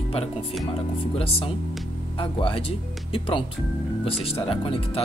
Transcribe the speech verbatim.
Para confirmar a configuração, aguarde e pronto, você estará conectado